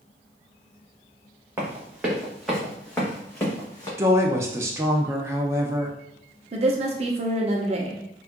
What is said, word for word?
Joy was the stronger, however. But this must be for another day.